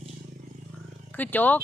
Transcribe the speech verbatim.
คือโจ๊ก